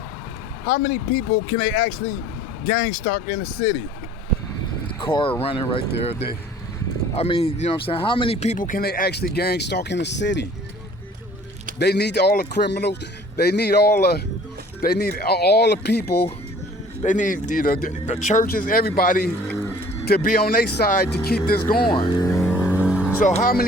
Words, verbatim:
How many people can they actually gang stalk in the city? Car running right there. They, I mean, you know what I'm saying? How many people can they actually gang stalk in the city? They need all the criminals. They need all the, they need all the people. They need, you know, the, the churches, everybody to be on their side to keep this going. So how many